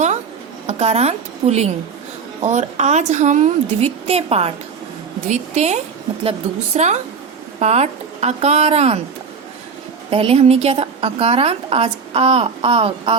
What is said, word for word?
अकारांत pulling. और आज हम द्वितीय पाठ, द्वितीय मतलब दूसरा, पाठ अकारांत। पहले हमने किया था अकारांत, आज आ आ, आ